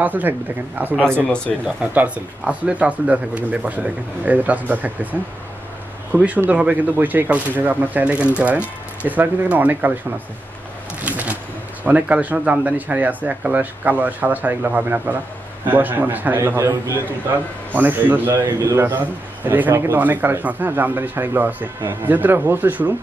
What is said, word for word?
আসল থাকবে দেখেন, আসল আসল আছে এটা, হ্যাঁ টার্সেল, আসলে টার্সেল দেওয়া থাকবে কিন্তু এই পাশে দেখেন এই যে টার্সেলটা থাকতেছে, খুবই সুন্দর হবে কিন্তু বৈশাখী কালেকশন হিসেবে আপনার চাইলে এখানে নিতে পারেন। এছাড়া কিন্তু এখানে অনেক কালেকশন আছে, দেখেন অনেক কালেকশন, জামদানি শাড়ি আছে, এক কালার কালো সাদা শাড়িগুলো পাবেন আপনারা, বয়স্ক মধ্যে শাড়িগুলো পাবেন অনেক সুন্দর, এখানে কিন্তু অনেক কালেকশন আছে, জামদানি শাড়িগুলো আছে, যেহেতু হোলসেল শুরু